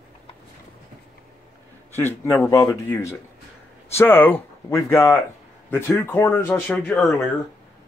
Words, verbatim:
She's never bothered to use it. So we've got the two corners I showed you earlier